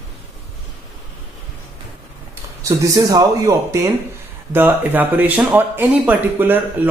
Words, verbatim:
So this is how you obtain the evaporation or any particular